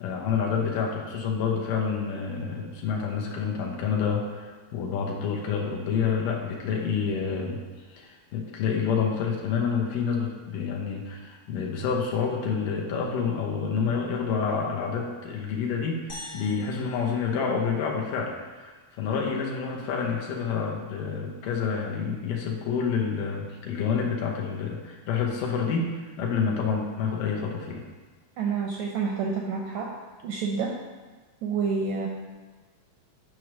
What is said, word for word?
آه، عن العادات بتاعته، خصوصا برضه فعلا آه، سمعت عن ناس اتكلمت عن كندا وبعض الدول كده الأوروبية. لا بتلاقي آه، بتلاقي الوضع مختلف تماما، وفي ناس بت- يعني بسبب صعوبة التأقلم أو إن هم ياخدوا على العادات الجديدة دي بيحسوا إن هم عاوزين يرجعوا أو بيرجعوا بالفعل. فأنا رأيي لازم الواحد فعلا يحسبها بكذا، يعني يحسب كل ال- الجوانب بتاعة ال- رحلة السفر دي قبل ما طبعا ما ياخد أي خطوة فيها. انا شايفه ان حضرتك معاك حق بشده، و